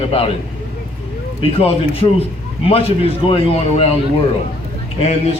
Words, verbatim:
about it, because in truth, much of it is going on around the world, and this